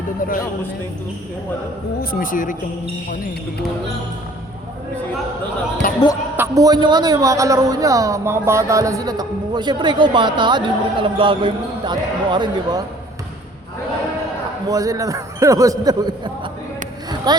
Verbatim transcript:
Doon na rin. Ubus na yung ano. Oo, sumisirit yung ano eh. Takbo, takbuhan yung ano yung mga kalaro niya. Mga bata lang sila, takbuhan. Siyempre ikaw bata ka, di mo rin alam gagawin mo. Tatakbo ka rin, di ba? Takbuhan sila. Labas daw.